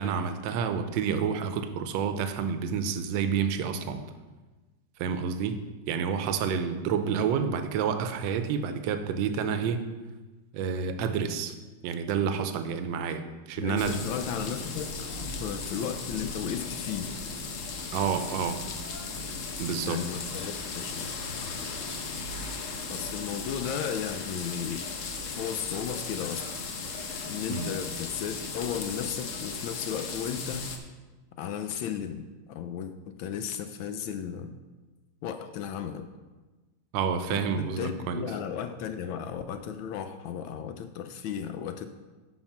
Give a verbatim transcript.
أنا عملتها وابتدي أروح آخد كورسات أفهم البيزنس إزاي بيمشي أصلا. فاهم قصدي؟ يعني هو حصل الدروب الأول وبعد كده وقف حياتي، بعد كده ابتديت أنا إيه آه، أدرس. يعني ده اللي حصل يعني معايا، مش إن أنا اشتغلت على نفسك في- في الوقت اللي انت وقفت فيه. آه آه بالظبط. بس الموضوع ده يعني هو الصعوبة في كده أصلا، إن أنت ازاي تطور من نفسك وفي نفس الوقت وأنت على السلم أو أنت لسه في عز ال- وقت العمل. آه فاهم وبالتالي قصدك تيجي كويس. على أوقات تانية بقى، أوقات الراحة بقى، أوقات الترفيه، أوقات